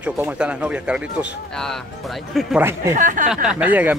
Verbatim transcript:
¿Cómo están las novias, Carlitos? Ah, por ahí. Por ahí. Me llegan.